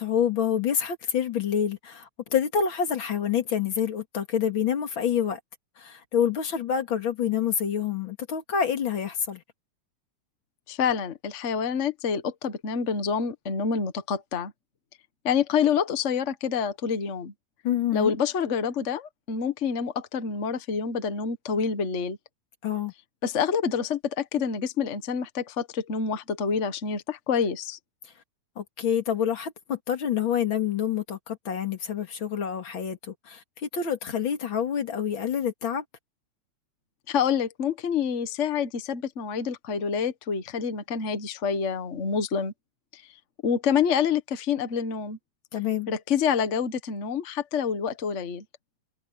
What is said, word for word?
صعوبة وبيصحى كتير بالليل، وابتديت ألاحظ الحيوانات يعني زي القطة كده بيناموا في أي وقت. لو البشر بقى جربوا يناموا زيهم تتوقعي ايه اللي هيحصل؟ فعلا الحيوانات زي القطة بتنام بنظام النوم المتقطع، يعني قيلولات قصيرة كده طول اليوم. لو مهم. البشر جربوا ده ممكن يناموا أكتر من مرة في اليوم بدل نوم طويل بالليل. اه. بس أغلب الدراسات بتأكد إن جسم الإنسان محتاج فترة نوم واحدة طويلة عشان يرتاح كويس. اوكي، طب ولو حد مضطر ان هو ينام نوم متقطع يعني بسبب شغله او حياته، في طرق تخليه يتعود او يقلل التعب؟ هقولك ممكن يساعد يثبت مواعيد القيلولات ويخلي المكان هادي شوية ومظلم، وكمان يقلل الكافيين قبل النوم. تمام. ركزي على جودة النوم حتى لو الوقت قليل.